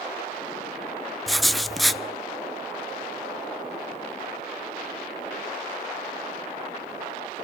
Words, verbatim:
(no speech)